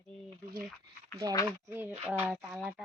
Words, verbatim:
এদিকে গ্যারেজের তালাটা